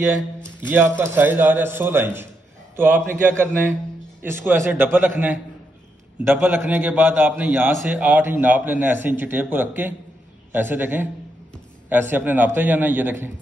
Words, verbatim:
ये ये आपका साइज आ रहा है सोलह इंच। तो आपने क्या करना है, इसको ऐसे डबल रखना है। डबल रखने के बाद आपने यहाँ से आठ इंच नाप लेना है। ऐसे इंच टेप को रख के ऐसे देखें, ऐसे अपने नापते जाना है। ये देखें